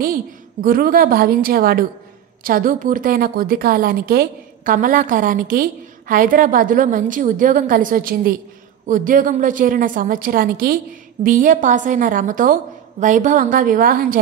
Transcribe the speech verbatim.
గురువుగా భావించేవాడు. చదువు పూర్తయిన కొద్ది కాలానికే కమలాకరానికి హైదరాబాదులో మంచి ఉద్యోగం కలిసొచ్చింది. ఉద్యోగంలో చేరిన సంవత్సరానికి బిఏ పాస్ అయిన రమతో వైభవంగా వివాహం